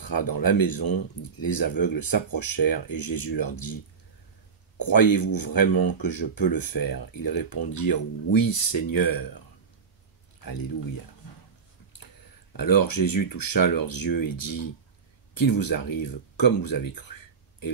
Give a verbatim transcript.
entra dans la maison, les aveugles s'approchèrent et Jésus leur dit « Croyez-vous vraiment que je peux le faire ?» Ils répondirent « Oui, Seigneur. » Alléluia. Alors Jésus toucha leurs yeux et dit « Qu'il vous arrive comme vous avez cru. »